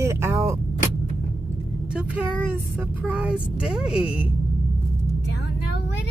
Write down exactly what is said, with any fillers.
Out to Paris surprise day. Don't know what